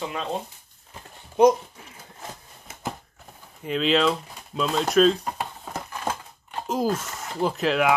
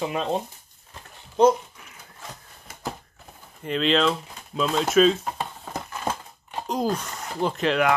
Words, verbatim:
on that one. But here we go. Moment of truth. Oof, look at that.